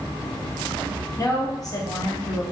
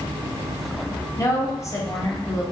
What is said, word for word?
No, said Warner, who